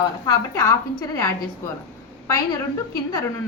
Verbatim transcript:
కాబట్టి half inch అనేది add చేసుకోవాలి. పైన రెండు కింద రెండు